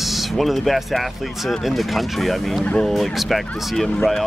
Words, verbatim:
One of the best athletes in the country. I mean, we'll expect to see him right